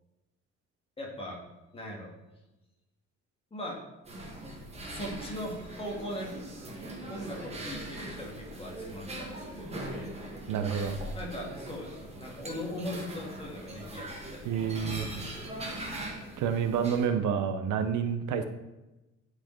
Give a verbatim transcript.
やっぱ、なんやろ。まあ、そっちの方向で音楽を聴いてる人が結構集まったりする。なるほど。なんか、そう、なんか、おのおのずとそういうのができやすい。えー、ちなみにバンドメンバーは何人体